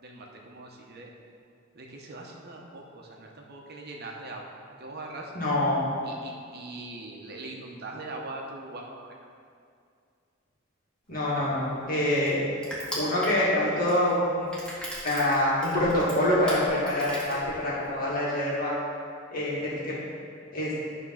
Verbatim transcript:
del mate, como así, de, de que se va haciendo de a poco, o sea, no es tampoco que le llenas de agua, que vos agarras No, y, y, y le, le inundás de agua a tu guapo, por ejemplo. no, no, no. Eh, uno que notó ah, un protocolo para preparar el mate, para acomodar la hierba, eh, el que es